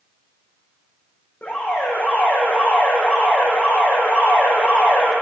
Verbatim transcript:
(no speech)